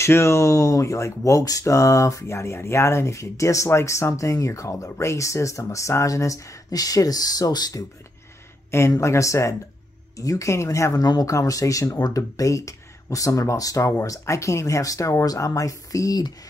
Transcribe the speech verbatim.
chill, you like woke stuff, yada, yada, yada. And if you dislike something, you're called a racist, a misogynist. This shit is so stupid. And like I said, you can't even have a normal conversation or debate with someone about Star Wars. I can't even have Star Wars on my feed